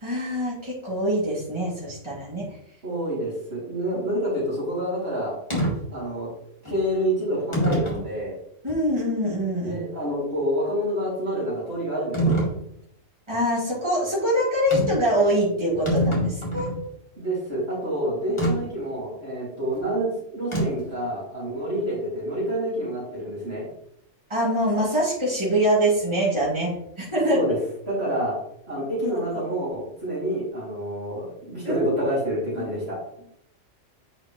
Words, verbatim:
ああ、結構多いですね、そしたらね。多いです。な, なぜかというと、そこがだからあの経営の一部の本体なので、うんうんうん、であのこう若者が集まるなんか通りがあるんですよ。ああ、そこそこだから人が多いっていうことなんですね。です。あと電車の駅も、えー、と何路線かあの乗り入れてて乗り換えの駅にもなってるんですね。ああ、もうまさしく渋谷ですね、じゃあね。そうです。だからあの駅の中も常にあの人でごった返してるっていう感じでした。